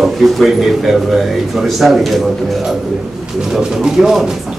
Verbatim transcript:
più quelli per i forestali che erano ventotto milioni.